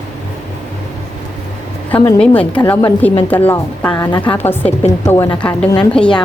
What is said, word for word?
ถ้ามันไม่เหมือนกันแล้วบางทีมันจะหลอกตานะคะพอเสร็จเป็นตัวนะคะดังนั้นพยายาม